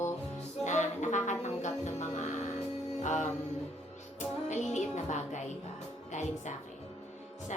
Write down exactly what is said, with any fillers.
na nakakatanggap ng mga um, maliliit na bagay ba galing sa akin. Sa